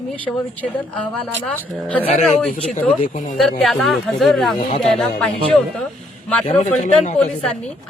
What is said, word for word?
मी शवविच्छेदन अहवालाला हजर राहू इच्छितो तर त्याला हजर राहू द्यायला पाहिजे होतं, मात्र फलटण पोलिसांनी